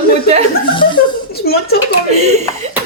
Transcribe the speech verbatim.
Mutter. Mutter.